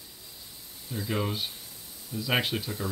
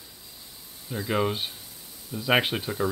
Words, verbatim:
There it goes. This actually took a